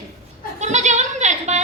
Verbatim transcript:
पूर्ण जेवण होऊन जायचं बाहेर.